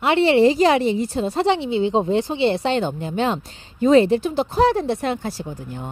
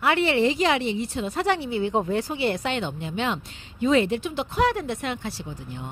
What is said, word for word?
아리엘, 애기 아리엘 이천 원. 사장님이 이거 왜 속에 사인 없냐면 요 애들 좀 더 커야 된다 생각하시거든요.